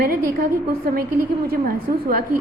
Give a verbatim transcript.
मैंने देखा कि कुछ समय के लिए कि मुझे महसूस हुआ कि